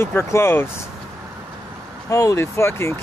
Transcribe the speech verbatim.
Super close. Holy fucking